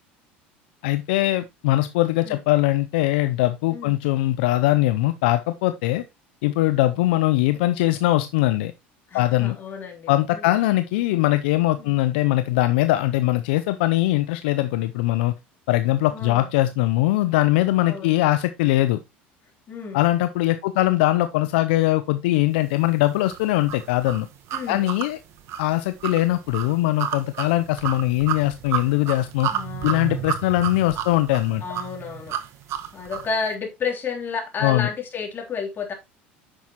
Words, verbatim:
అయితే మనస్ఫూర్తిగా హ్మ్. చెప్పాలంటే డబ్బు హ్మ్. కొంచెం ప్రాధాన్యము. కాకపోతే ఇప్పుడు డబ్బు మనం ఏ పని చేసినా వస్తుందండి. కాదనను. అవునండి. హ్మ్. కొంతకాలానికి హ్మ్. మనకేమవుతుందంటే మనకి దాని మీద అంటే మనం చేసే పని ఇంట్రెస్ట్ లేదనుకోండి. ఇప్పుడు మనం ఫర్ ఎగ్జాంపుల్ ఒక జాబ్ ఆ! చేస్తున్నాము. దాని మీద మనకి అవును. ఆసక్తి లేదు. హ్మ్. అలాంటప్పుడు ఎక్కువ కాలం దానిలో కొనసాగే కొద్దీ ఏంటంటే మనకి డబ్బులొస్తూనే ఉంటాయి కాదనను. హ్మ్. కానీ ఆసక్తి లేనప్పుడు మనం కొంతకాలానికి అసలు మనం ఏం జేస్తున్నాం? ఎందుకు జేస్తున్నాం? ఇలాంటి ఆ! ప్రశ్నలన్నీ వస్తూ ఉంటాయన్నమాట. అవునవును. అదొక డిప్రెషన్‌లా ఆహ్, అవును. లాంటి స్టేట్‌లోకి వెళ్ళిపోతాం.